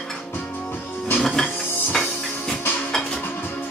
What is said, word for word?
(no speech)